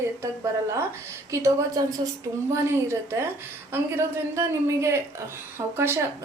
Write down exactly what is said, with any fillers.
ಎತ್ತಕ್ಕೆ ಬರಲ್ಲ, ಕಿತ್ತೋಗೋ ಚಾನ್ಸಸ್ ತುಂಬಾ ಇರುತ್ತೆ. ಹಂಗಿರೋದ್ರಿಂದ ನಿಮಗೆ ಅವಕಾಶ